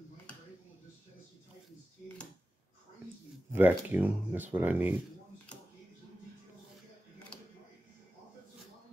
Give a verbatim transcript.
Vacuum, that's what I need.